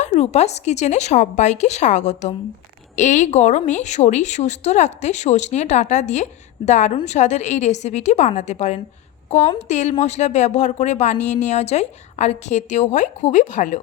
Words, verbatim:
রূপাস কিচেনে সবাইকে স্বাগতম। এই গরমে শরীর সুস্থ রাখতে সজনে ডাঁটা দিয়ে দারুণ স্বাদের এই রেসিপিটি বানাতে পারেন। কম তেল মশলা ব্যবহার করে বানিয়ে নেওয়া যায় আর খেতেও হয় খুবই ভালো।